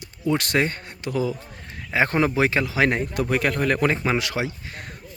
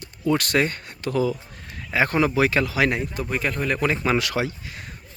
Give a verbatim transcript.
উঠছে, তো এখনও বৈকাল হয় নাই, তো বৈকাল হলে অনেক মানুষ হয়।